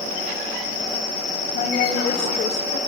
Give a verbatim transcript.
Aynen,